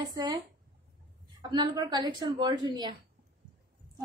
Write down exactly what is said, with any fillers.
আছে আপোনালোকৰ কালেকশ্যন বৰ ধুনীয়া।